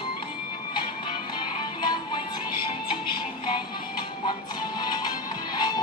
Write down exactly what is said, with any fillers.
让我几时几时难以忘记。